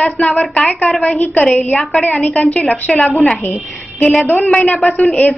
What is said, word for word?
शासनावर काय कारवाई करेल याकडे अनेकांचे लक्ष लागून आहे। गेल्या दोन महिन्यापासून